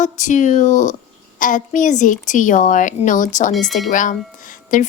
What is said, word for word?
to add music to your notes on Instagram. Don't